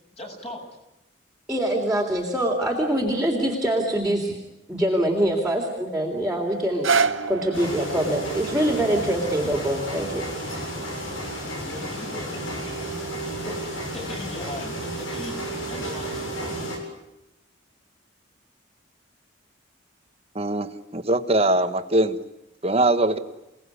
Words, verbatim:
Just talk. Yeah, exactly. So I think we let's give chance to this gentleman here first, and then yeah, we can contribute to the problem. It's really very interesting, though. Thank you. Mm, it's okay, Makin.